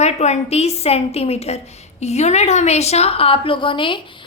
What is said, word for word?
Twenty centimetre. Unit हमेशा आप लोगों ने